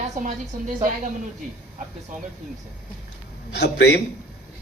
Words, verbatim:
क्या सामाजिक संदेश जाएगा मनोज जी आपके सौम्य फिल्म से? प्रेम